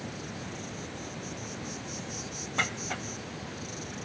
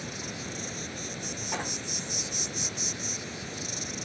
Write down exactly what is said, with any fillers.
(no speech)